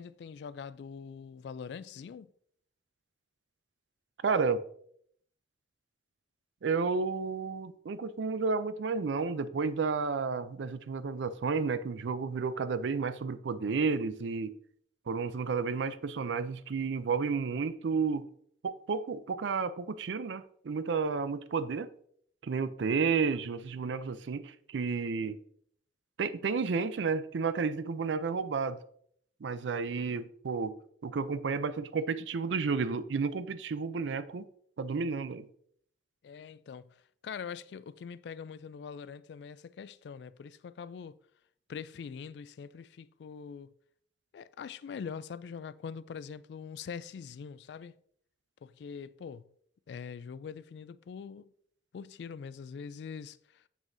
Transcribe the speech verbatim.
ainda tem jogado Valorantzinho? Cara, eu não costumo jogar muito mais não. Depois da, das últimas atualizações, né, que o jogo virou cada vez mais sobre poderes e foram sendo cada vez mais personagens que envolvem muito pou- pouco, pouca, pouco tiro, né, e muita, muito poder, que nem o Tejo, esses bonecos assim, que tem, tem gente, né, que não acredita que o boneco é roubado. Mas aí, pô, o que eu acompanho é bastante competitivo do jogo. E no competitivo o boneco tá dominando. É, então. Cara, eu acho que o que me pega muito no Valorant também é essa questão, né? Por isso que eu acabo preferindo e sempre fico. É, acho melhor, sabe, jogar quando, por exemplo, um CSzinho, sabe? Porque, pô, é, jogo é definido por, por tiro mesmo. Às vezes.